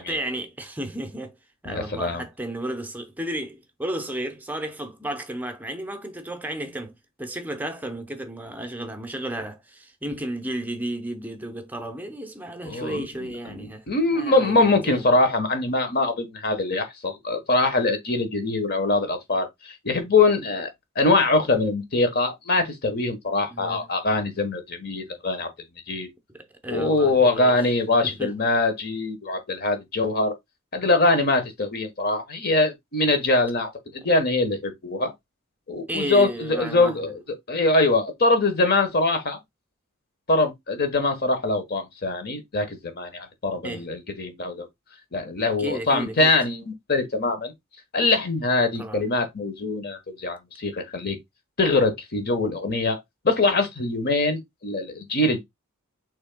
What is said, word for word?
حتى يعني يا سلام. حتى انه ولد الصغير، تدري ولد الصغير صار يحفظ بعض الكلمات مع اني ما كنت اتوقع انه يهتم، بس شكله تاثر من كثر ما اشغلها ما شغلها. يمكن الجيل الجديد يبدا يذوق الطرب، يعني يسمع له شوي شوي يعني. م- م- ممكن صراحة، مع اني ما ما اظن هذا اللي يحصل صراحة. الجيل الجديد والاولاد الاطفال يحبون آه، انواع اخرى من الموسيقى ما تستويهم صراحة. اغاني زمن الجميل، اغاني عبد المجيد اي والله. واغاني راشد الماجد وعبد الهادي الجوهر، هذه الاغاني ما تستويهم صراحة. هي من اجيالنا، اعتقد اجيالنا هي اللي يحبوها. وزوج اي زوج ايوه ايوه الطرب الزمان صراحة، طرب الزمان صراحة له طعم ثاني. ذاك الزمان يعني الطرب ايه القديم له له له له اكيد طعم اكيد اكيد ثاني مختلف تماما. اللحن هادي، طبعا. كلمات موزونة، توزيع الموسيقى يخليك تغرق في جو الأغنية. بس لاحظت اليومين ال- الجيل